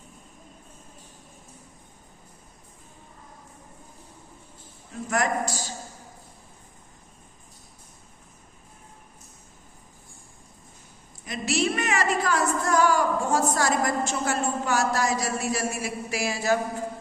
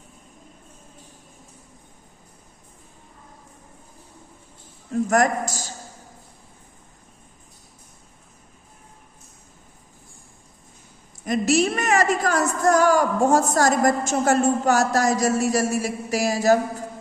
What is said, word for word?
what, D में अधिकांशतः बहुत सारे बच्चों का लूप आता है, जल्दी जल्दी लिखते हैं जब,